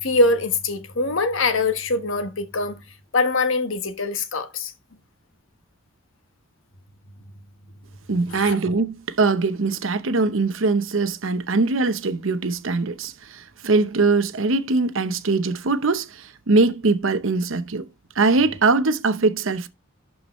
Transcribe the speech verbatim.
fear instead. Human error should not become permanent digital scars. And don't uh, get me started on influencers and unrealistic beauty standards. Filters, editing, and staged photos make people insecure. I hate how this affects self